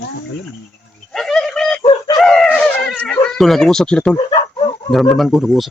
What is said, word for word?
Tol, nag-uusap sila, tol. Naramdaman ko, nag-uusap.